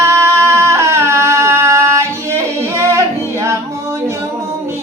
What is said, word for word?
(no speech)